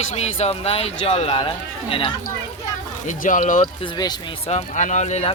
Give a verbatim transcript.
besh ming so'mdan ijollar. Mana. Ijollar o'ttiz besh ming so'm, anorlilar